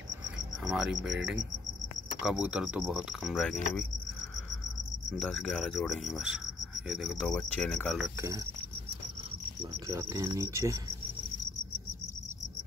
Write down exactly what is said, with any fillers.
हमारी ब्रीडिंग। कबूतर तो बहुत कम रह गए हैं, अभी दस ग्यारह जोड़े हैं बस। ये देखो दो बच्चे निकाल रखे हैं, बाकी आते हैं नीचे।